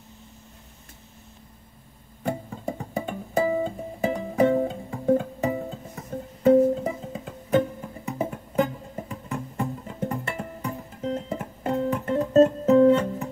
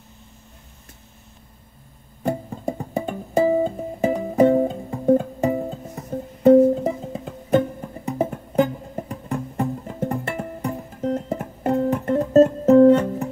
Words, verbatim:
(no speech)